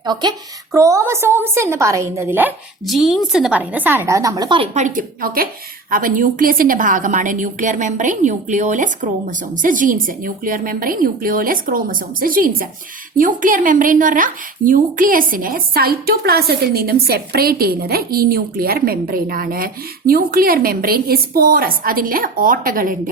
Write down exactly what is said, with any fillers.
Okay, chromosomes എന്ന് പറയുന്നതില് jeans എന്ന് പറയുന്ന സാധനം അത് നമ്മൾ പഠിക്കും. ഓക്കെ, അപ്പൊ ന്യൂക്ലിയസിന്റെ ഭാഗമാണ് nuclear membrane, nucleolus, chromosomes, jeans. Nuclear membrane, nucleolus, chromosomes, jeans. Nuclear membrane എന്ന് പറഞ്ഞാൽ ന്യൂക്ലിയസിനെ സൈറ്റോപ്ലാസത്തിൽ നിന്നും സെപ്പറേറ്റ് ചെയ്യുന്നത് ഈ ന്യൂക്ലിയർ മെംബ്രെയിൻ ആണ്. ന്യൂക്ലിയർ മെംബ്രെയിൻ ഇസ് പോറസ്, അതിലെ ഓട്ടകളുണ്ട്.